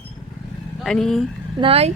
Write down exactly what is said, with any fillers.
आणि नाही